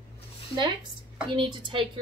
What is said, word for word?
Next, you need to take your